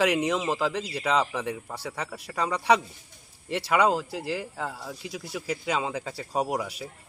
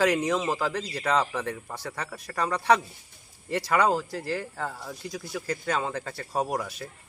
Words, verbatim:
সরকারি নিয়ম মোতাবেক যেটা আপনাদের পাশে থাকার সেটা আমরা থাকব। এছাড়াও হচ্ছে যে কিছু কিছু ক্ষেত্রে আমাদের কাছে খবর আসে